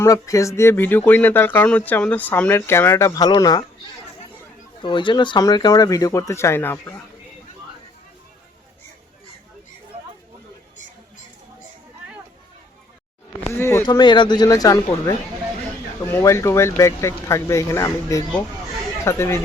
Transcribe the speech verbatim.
আমরা ফেস দিয়ে ভিডিও করি না, তার কারণ হচ্ছে আমাদের সামনের ক্যামেরাটা ভালো না, তো ওই জন্য সামনের ক্যামেরা ভিডিও করতে চাই না আমরা। প্রথমে এরা দুজনে চান করবে, তো মোবাইল টোবাইল ব্যাগ ট্যাগ থাকবে এখানে, আমি দেখবো সাথে ভিডিও